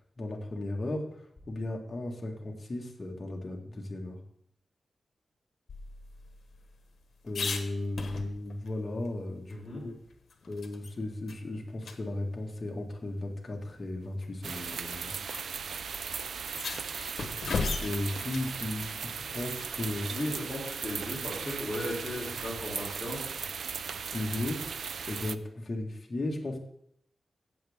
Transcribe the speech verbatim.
dans la première heure, ou bien un virgule cinquante-six dans la deux- deuxième heure. Euh, voilà, euh, du coup, euh, c'est- c'est- je je pense que la réponse est entre vingt-quatre et vingt-huit secondes. Et puis, tu, tu penses que Oui, je pense que c'est juste un truc pour vérifier cette information. Mhm. Et donc, pour vérifier, je pense